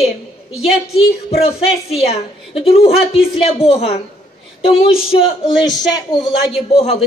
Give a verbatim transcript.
яких професія друга після Бога, тому що лише у владі Бога